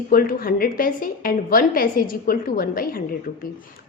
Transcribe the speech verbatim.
Equal two hundred पैसे and one पैसे is equal to one by hundred rupee.